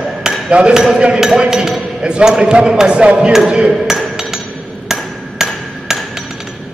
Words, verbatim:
Now this one's going to be pointy, and so I'm going to come with myself here too.